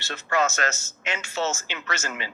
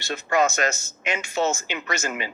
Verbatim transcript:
of process and false imprisonment.